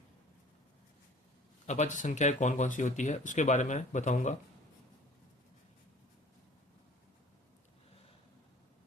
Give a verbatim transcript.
अभाज्य संख्याएं कौन कौन सी होती है उसके बारे में बताऊंगा।